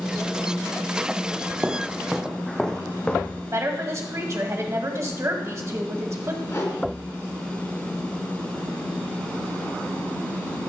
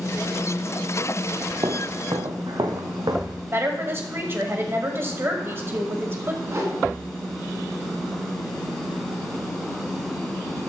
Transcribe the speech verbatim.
Better for this creature had it never disturbed these two with its footprint.